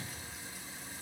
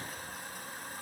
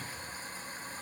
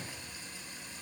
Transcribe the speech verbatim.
(no speech)